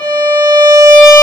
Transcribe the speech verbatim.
(no speech)